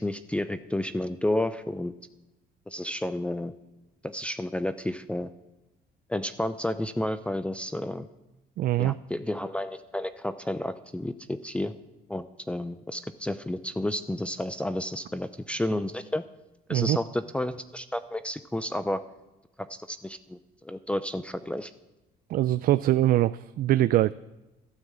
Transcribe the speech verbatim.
nicht direkt durch mein Dorf und das ist schon, äh, das ist schon relativ äh, entspannt, sag ich mal, weil das, äh, ja, Mhm. wir, wir haben eigentlich keine Kfz-Aktivität hier und ähm, es gibt sehr viele Touristen, das heißt, alles ist relativ schön und sicher. Es ist auch Mhm. der teuerste Stadt Mexikos, aber du kannst das nicht mit äh, Deutschland vergleichen. Also trotzdem immer noch billiger